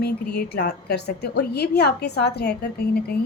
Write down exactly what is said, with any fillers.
में क्रिएट कर सकते हो और ये भी आपके साथ रहकर कहीं ना कहीं